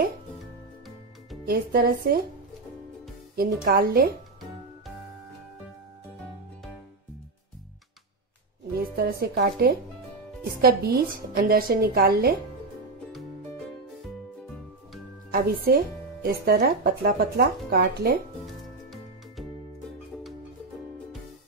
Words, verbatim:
इस तरह से ये निकाल ले। ये इस तरह से काटे, इसका बीज अंदर से निकाल ले। अब इसे इस तरह पतला पतला काट ले।